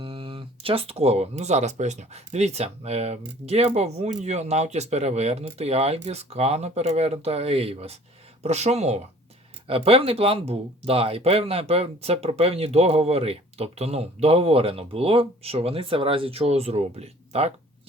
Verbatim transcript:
Частково. Ну, зараз поясню. Дивіться, Гебо, Вуньо, Наутіс перевернутий, Альгіс, Кано перевернута, Ейвас. Про що мова? Певний план був, да, і певне, пев... це про певні договори. Тобто, ну, договорено було, що вони це в разі чого зроблять. Так?